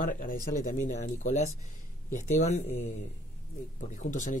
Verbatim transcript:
Agradecerle también a Nicolás y a Esteban, eh, porque juntos han hecho